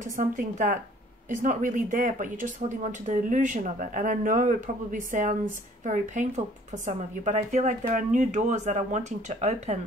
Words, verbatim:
to something that is not really there, but you're just holding on to the illusion of it. And I know it probably sounds very painful for some of you, but I feel like there are new doors that are wanting to open